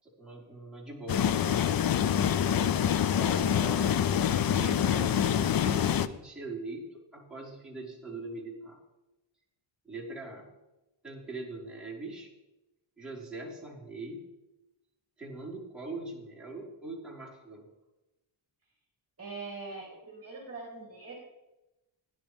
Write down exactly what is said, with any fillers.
Meu, meu de boa. Eleito após o fim da ditadura militar. Letra A, Tancredo Neves, José Sarney, Fernando Collor de Mello ou Itamar Franco? É, primeiro brasileiro.